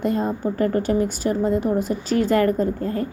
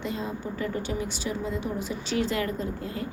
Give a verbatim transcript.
तर ह्या पोटॅटोच्या मिक्सचरमध्ये थोडंसं चीज ॲड करते आहे.